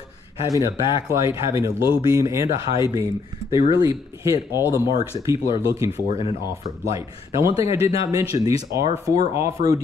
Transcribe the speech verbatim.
having a backlight, having a low beam and a high beam. They really hit all the marks that people are looking for in an off-road light. Now, one thing I did not mention, these are for off-road